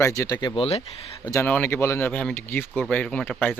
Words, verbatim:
price যেটাকে বলে, যেন অনেকে বলেন যে ভাই আমি একটু গিফট করবো, এরকম একটা প্রাইস